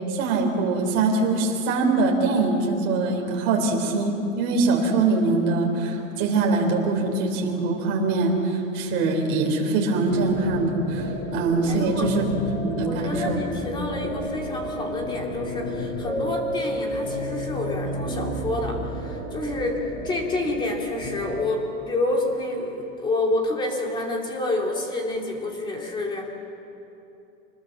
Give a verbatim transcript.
下一部《沙丘十三》的电影制作的一个好奇心，因为小说里面的接下来的故事剧情和画面是也是非常震撼的，嗯，所以这是我的感受。我觉得你提到了一个非常好的点，就是很多电影它其实是有原著小说的，就是这这一点确实，我比如那我我特别喜欢的《饥饿游戏》那几部剧也是原。